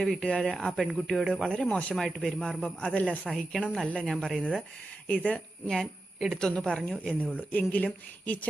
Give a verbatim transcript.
വീട്ടുകാർ ആ പെൺകുട്ടിയോട് വളരെ മോശമായിട്ട് പെരുമാറുമ്പം അതല്ല, സഹിക്കണം എന്നല്ല ഞാൻ പറയുന്നത്. ഇത് ഞാൻ എടുത്തൊന്ന് പറഞ്ഞു എന്നേ ഉള്ളൂ. എങ്കിലും ഈ